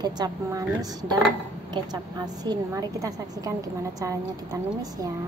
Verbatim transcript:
kecap manis dan kecap asin. Mari kita saksikan gimana caranya kita numis ya.